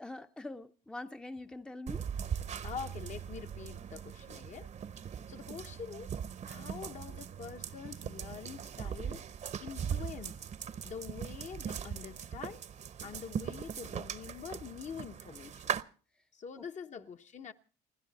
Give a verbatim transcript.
Uh, once again, you can tell me. Ah, okay, let me repeat the question again. So the question is, how does a person's learning style influence the way they understand and the way they remember new information? So this is the question.